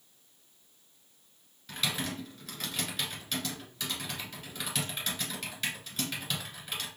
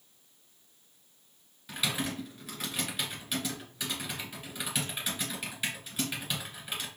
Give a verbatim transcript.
(no speech)